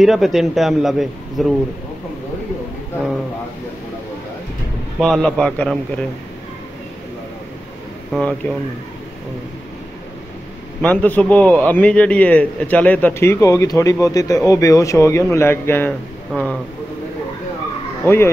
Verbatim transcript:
सिर्फ तीन टाइम लवे जरूर। हाँ अल्लाह पाक करम करे। हाँ क्यों नहीं। मैं तो सुबह अम्मी जड़ी है चले तो ठीक होगी थोड़ी बहुती, तो वह बेहोश हो गई, उन्होंने लैके गए। हाँ वही